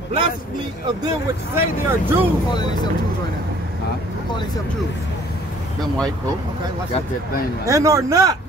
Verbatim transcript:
blasphemy of them which say they are Jews. Who calling themselves Jews right now? Huh? Who calling themselves Jews? Them white folks. Okay, watch got that thing. Like and are not.